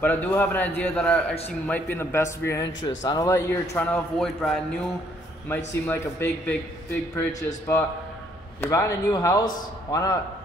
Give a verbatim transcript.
But I do have an idea that I actually might be in the best of your interest. I know that you're trying to avoid brand new. Might seem like a big, big, big purchase, but you're buying a new house. Why not